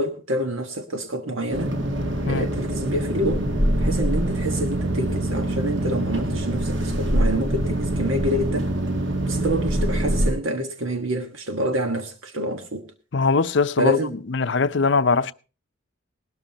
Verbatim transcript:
تعمل لنفسك تاسكات معينة آه، مم. تلتزم بيها في اليوم، بحيث ان انت تحس ان انت بتنجز. علشان انت لو ما عملتش لنفسك تاسكات معينة ممكن تنجز كمية كبيرة جدا، بس انت برضه مش هتبقى حاسس ان انت انجزت كمية كبيرة، مش هتبقى راضي عن نفسك، مش هتبقى مبسوط. ما هو بص يا اسطى برضه فلازم من الحاجات اللي انا ما بعرفش